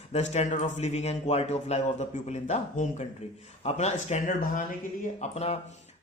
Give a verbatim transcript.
The standard of living and quality of life of the people in the home country. अपना standard बढ़ाने के लिए, अपना